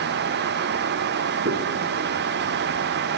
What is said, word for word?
(no speech)